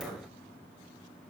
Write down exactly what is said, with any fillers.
(no speech)